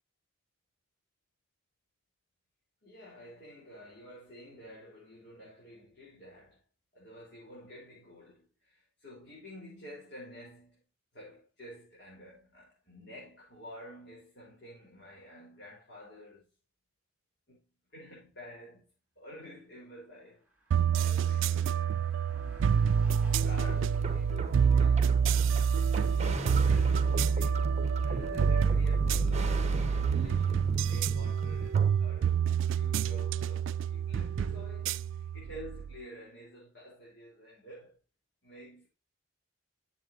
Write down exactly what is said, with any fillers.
Yeah, I think uh, you are saying that, but you don't actually did that. Otherwise, you won't get the gold. So, keeping the chest and nest, sorry, chest and uh, uh, neck warm is something my uh, grandfather's parents always emphasize. And they used to carve into another remedy at home is delicious plain water or few drops of eucalyptus oil. It helps clear nasal passages and uh, makes